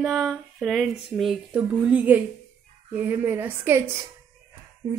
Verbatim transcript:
ना फ्रेंड्स मैं एक तो भूल ही गई, ये है मेरा स्केच।